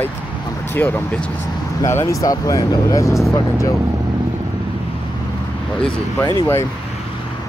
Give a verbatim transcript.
I'ma kill them bitches. Now let me stop playing though. That's just a fucking joke. Or is it? But anyway,